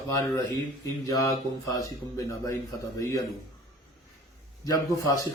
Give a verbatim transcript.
रहीम इन जाकुम फासिकुम बिनबइन फतबय्यनु, जब कोई फासिक